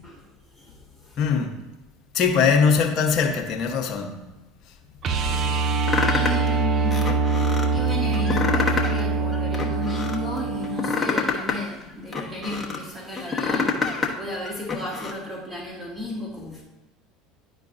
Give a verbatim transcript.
Mm, sí, puede no ser tan cerca, tienes razón. Y bueno, y después quería volver el domingo y no sé, depende del horario que saca la vida. Voy a ver si puedo hacer otro plan el domingo, como